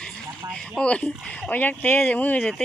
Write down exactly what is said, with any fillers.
โอ้ยโอ้ยยักเตะจะมือจะเตะ